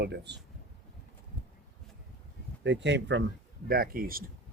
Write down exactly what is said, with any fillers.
relatives. They came from back east.